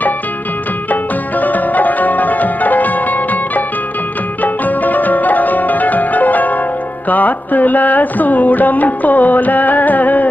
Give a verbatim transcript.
காத்துல சூடம் போல